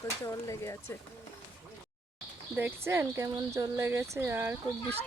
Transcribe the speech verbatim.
তো জল লেগে আছে, দেখছেন কেমন জল লেগেছে। আর খুব বৃষ্টি